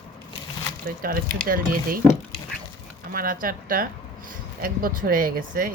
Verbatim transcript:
তো একটু আরেকটু তেল দিয়ে দিই। আমার আচারটা এক বছর হয়ে গেছে,